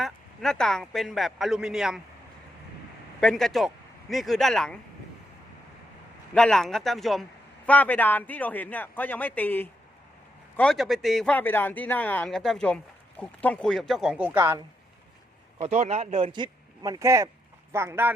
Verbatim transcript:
หน้าต่างเป็นแบบอลูมิเนียมเป็นกระจกนี่คือด้านหลังด้านหลังครับท่านผู้ชมฝ้าเพดานที่เราเห็นเนี่ยเขายังไม่ตีเขาจะไปตีฝ้าเพดานที่หน้างานครับท่านผู้ชมต้องคุยกับเจ้าของโครงการขอโทษนะเดินชิดมันแค่ฝั่งด้าน